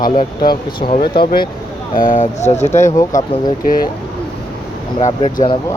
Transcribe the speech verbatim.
ভালো একটা কিছু হবে। তবে যেটাই হোক আপনাদেরকে আমরা আপডেট জানাবো।